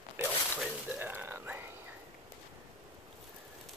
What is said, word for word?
Belfriend, and